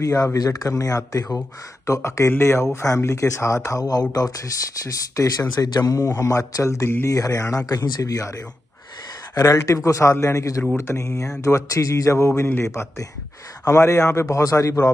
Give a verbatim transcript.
भी आप विज़िट करने आते हो तो अकेले आओ, फैमिली के साथ आओ, आउट ऑफ स्टेशन से जम्मू, हिमाचल, दिल्ली, हरियाणा कहीं से भी आ रहे हो, रिलेटिव को साथ लेने की ज़रूरत नहीं है। जो अच्छी चीज़ है वो भी नहीं ले पाते। हमारे यहाँ पे बहुत सारी प्रॉब्लम